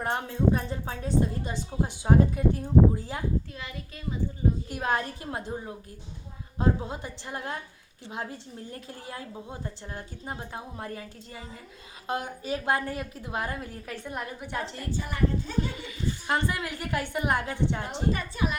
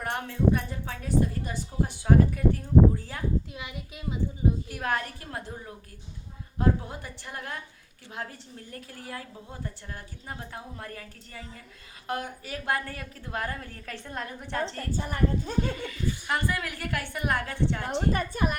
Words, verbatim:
प्रणाम, मैं हूँ प्रांजल पांडे। सभी दर्शकों का स्वागत करती हूँ गुड़िया तिवारी के मधुर लोकगीत तिवारी के मधुर लोकगीत। और बहुत अच्छा लगा कि भाभी जी मिलने के लिए आई, बहुत अच्छा लगा। कितना बताऊँ, हमारी आंटी जी आई हैं और एक बार नहीं अब की दोबारा मिली है। कैसन लागत है चाची? अच्छा लागत है हमसे मिलके, कैसन लागत है चाची? बहुत अच्छा।